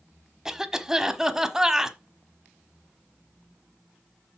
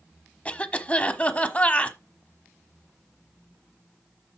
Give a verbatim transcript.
(no speech)